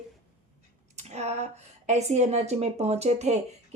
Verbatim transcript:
आ, ऐसी एनर्जी में पहुंचे थे